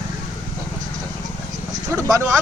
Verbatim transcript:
చూడు